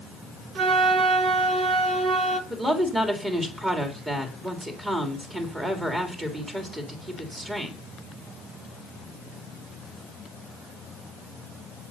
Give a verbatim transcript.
But love is not a finished product that, once it comes, can forever after be trusted to keep its strength.